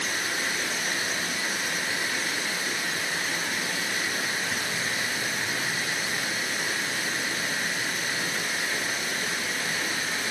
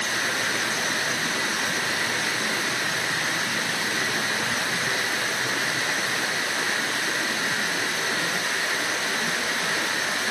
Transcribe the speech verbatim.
(no speech)